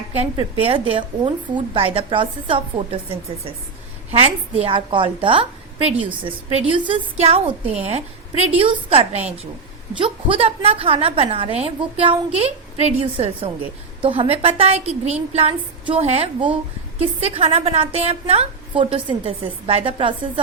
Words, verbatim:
can prepare their own food by the process of photosynthesis. Hence, they are called the producers. Producers क्या होते हैं? Produce कर रहे हैं जो जो खुद अपना खाना बना रहे हैं वो क्या होंगे? Producers होंगे. तो हमें पता है कि ग्रीन प्लांट्स जो हैं वो किससे खाना बनाते हैं अपना? Photosynthesis, by the process